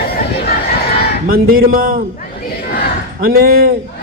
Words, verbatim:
મંદિરમાં અને